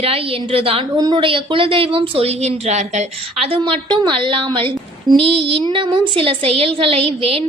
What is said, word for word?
என்றுதான் உன்னுடைய குலதெய்வம் சொல்கின்றார்கள். அது மட்டும் அல்லாமல் நீ இன்னமும் சில செயல்களை வேண்டும்